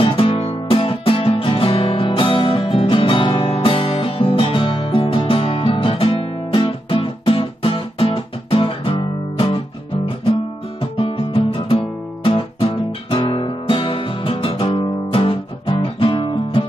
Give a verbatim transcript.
(no speech)